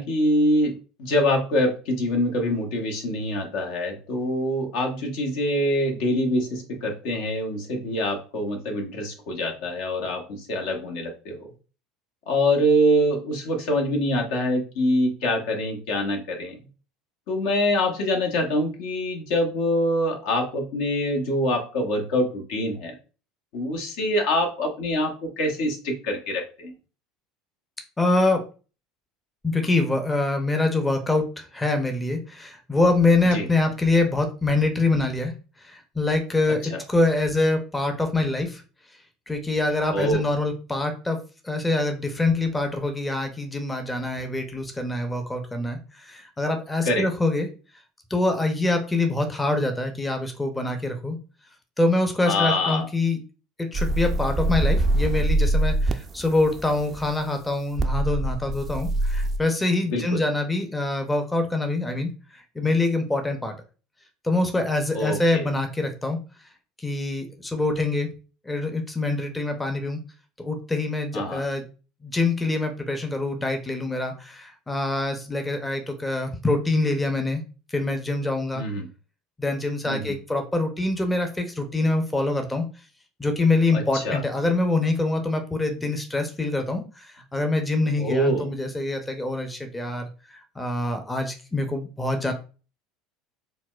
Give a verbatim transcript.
कि जब आप आपके जीवन में कभी मोटिवेशन नहीं आता है, तो आप जो चीज़ें डेली बेसिस पे करते हैं, उनसे भी आपको मतलब इंटरेस्ट खो जाता है और आप उनसे अलग होने लगते हो। और उस वक़्त समझ में नहीं आता है कि क्या करें, क्या ना करें? तो मैं आपसे जानना चाहता हूँ कि जब आप अपने जो आपका वर्कआउट रूटीन है, उससे आप अपने आप को कैसे स्टिक करके रखते हैं? अ, देखिए व अ, मेरा जो वर्कआउट है मेरे लिए, वो अब मैंने जी, अपने आप के लिए बहुत मैंडेटरी बना लिया है। लाइक अच्छा। इट्स को as a part of my life, क्योंकि अगर आप as a oh! Normal part of ऐसे अगर डिफरेंटली पार्ट रखोगे यहाँ कि जिम आ जाना है, वेट लूज़ करना है, वर्कआउट करना है। अगर आप ऐसे ही करेक्ट। रखोगे, तो अ, ये आपके लिए बहुत हार्ड हो जाता है कि आप इसको बना के रखो। तो मैं उसको ऐसा रखता हूँ हाँ, कि it should be a part of my life. ये मेरे लिए जैसे मैं सुबह उठता हूँ, खाना खाता हूँ, नहा धो नहाता-धोता हूँ, वैसे ही जिम बिल्कुल। जाना भी अ, वर्कआउट करना भी आई मीन मेरे लिए एक इम्पोर्टेंट पार्ट है। तो मैं उसको ऐज़ ऐसे ओके, बना के रखता हूँ कि सुबह उठेंगे, इट इट्स मैंडेटरी मैं पानी पीऊँ, तो उठते ही मैं ज हाँ, हाँ, अ, जिम के लिए मैं प्रिपरेशन करूँ, डाइट ले लूँ मेरा अ, लाइक आई टूक अ, प्रोटीन ले लिया मैंने, फिर मैं जिम जाऊँगा। हुँ, हुँ, देन जिम से हुँ, आके एक हुँ, प्रॉपर रूटीन जो मेरा फिक्स रूटीन है, मैं फॉलो करता हूँ, जो कि मेरे लिए अच्छा, इम्पोर्टेंट है। अगर मैं वो नहीं करूँगा तो मैं पूरे दिन स्ट्रेस फ़ील करता हूँ। अगर मैं जिम नहीं गया ओह! तो मुझे ऐसा ये लगता है कि ओह शिट यार, अ, आज मेरे को बहुत ज़्यादा